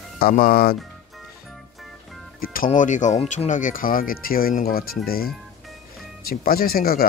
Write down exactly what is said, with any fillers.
아마 이 덩어리가 엄청나게 강하게 되어 있는 것 같은데 지금 빠질 생각을